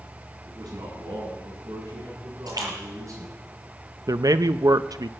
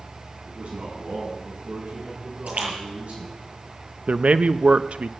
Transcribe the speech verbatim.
There may be work to be